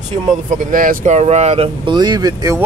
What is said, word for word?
She a motherfucking NASCAR rider. Believe it, it was.